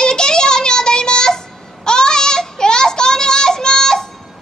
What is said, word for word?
けるように踊ります。応援よろしくお願いします。